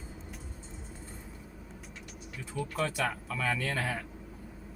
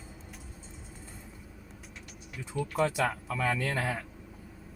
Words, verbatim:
YouTube ก็จะประมาณนี้นะฮะ